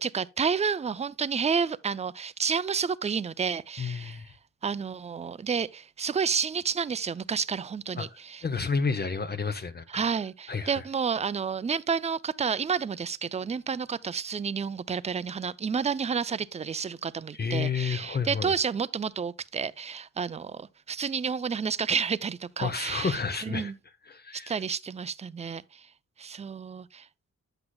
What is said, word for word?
ていうか、台湾は本当に平和、あの、治安もすごくいいので、うん。あの、で、すごい親日なんですよ、昔から本当に。あ、なんかそのイメージありま、ありますね、なんか。はい。で、はいはい。もう、あの、年配の方、今でもですけど、年配の方、普通に日本語ペラペラに話、いまだに話されてたりする方もいて、ええ、はいで、当はい。時はもっともっと多くて、あの、普通に日本語で話しかけられたりとあ、か、そうなんですね。うん、したりしてましたね。そう。